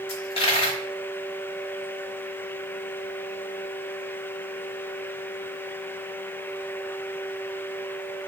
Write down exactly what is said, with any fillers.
(no speech)